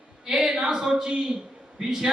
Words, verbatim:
ਇਹ ਨਾ ਸੋਚੀ ਵੀ